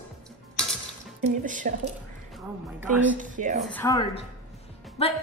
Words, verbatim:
Give me the shell. Oh my gosh. Thank you. This is hard. But